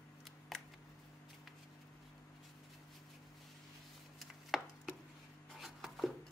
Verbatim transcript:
(no speech)